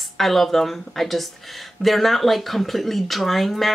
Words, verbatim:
I love them. I just, they're not like completely drying matte.